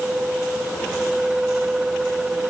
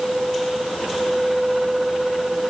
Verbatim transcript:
(no speech)